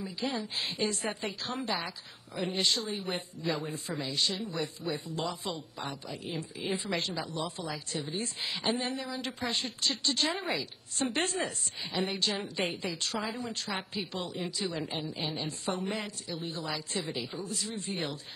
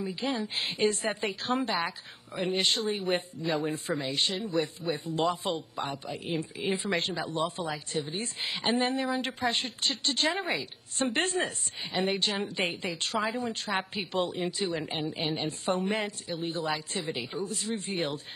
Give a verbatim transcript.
again is that they come back initially with no information, with with lawful uh, information about lawful activities, and then they're under pressure to, to generate some business, and they gen they they try to entrap people into and and and, and foment illegal activity. It was revealed